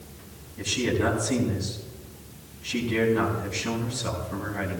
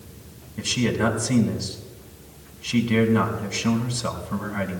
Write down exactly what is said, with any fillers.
If she had not seen this, she dared not have shown herself from her hiding